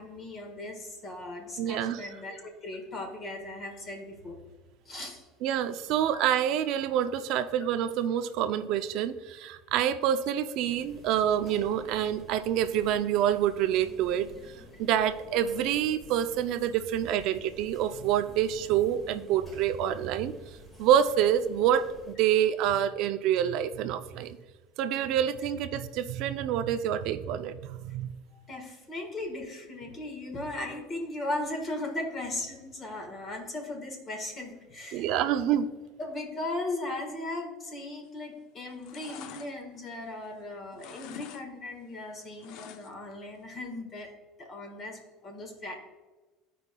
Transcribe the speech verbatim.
me on this uh, Yeah. discussion, and that's a great topic, as I have said before. Yeah, so I really want to start with one of the most common question. I personally feel, um, you know, and I think everyone, we all would relate to it, that every person has a different identity of what they show and portray online versus what they are in real life and offline. So do you really think it is different, and what is your take on it? Definitely, definitely. You know, I think you also know the questions, uh, answer for this question. Yeah. Because as you have saying, like every influencer or uh, every content we are seeing on the online and that on this on those